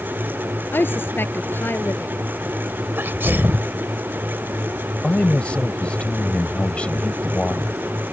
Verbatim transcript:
I suspect of high living. What? I myself was tearing in hopes to hit the water.